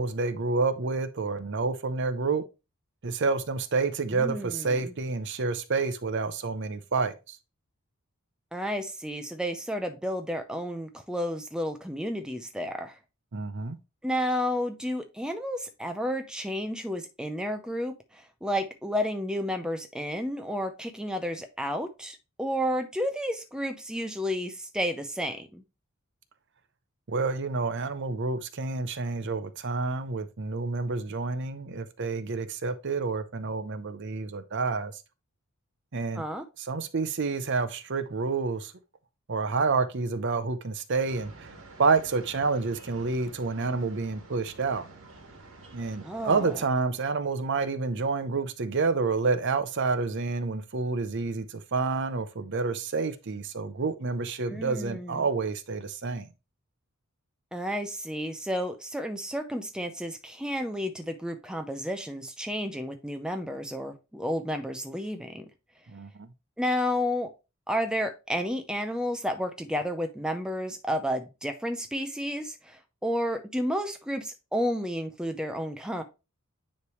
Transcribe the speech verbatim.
they grew up with or know from their group. This helps them stay together for Hmm. safety and share space without so many fights. I see. So they sort of build their own closed little communities there. Hmm. Now, do animals ever change who is in their group, like letting new members in or kicking others out? Or do these groups usually stay the same? Well, you know, animal groups can change over time with new members joining if they get accepted or if an old member leaves or dies. And Huh? some species have strict rules or hierarchies about who can stay, and fights or challenges can lead to an animal being pushed out. And other Oh, times, animals might even join groups together or let outsiders in when food is easy to find or for better safety. So, group membership doesn't mm, always stay the same. I see. So certain circumstances can lead to the group compositions changing with new members or old members leaving. Mhm. Now, are there any animals that work together with members of a different species? Or do most groups only include their own kind?